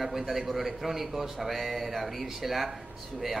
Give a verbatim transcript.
Una cuenta de correo electrónico, saber abrírsela,